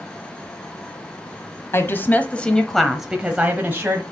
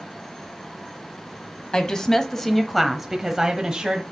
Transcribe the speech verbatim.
I've dismissed the senior class because I have been assured